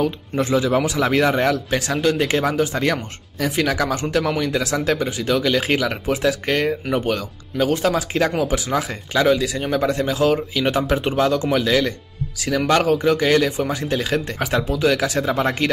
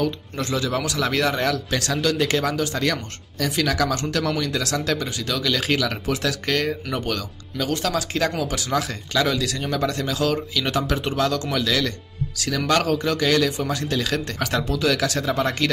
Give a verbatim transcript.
nos lo llevamos a la vida real, pensando en de qué bando estaríamos. En fin, Akama es un tema muy interesante, pero si tengo que elegir, la respuesta es que no puedo. Me gusta más Kira como personaje, claro, el diseño me parece mejor y no tan perturbado como el de L. Sin embargo, creo que L fue más inteligente, hasta el punto de casi atrapar a Kira